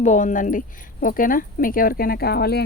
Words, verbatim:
బాగుందండి. ఓకేనా, మీకు ఎవరికైనా కావాలి